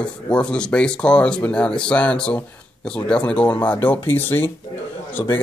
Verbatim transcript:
worthless base cards, but now they're signed, so this will definitely go on my adult P C. So big